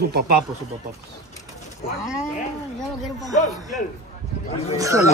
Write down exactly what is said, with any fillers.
Su papá, pues su papá. Ah, yo lo quiero para